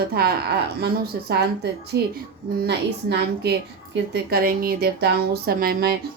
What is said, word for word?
तथा मनुष्य शांत छी न इस नाम के कीर्तन करेंगे देवताओं। उस समय मैं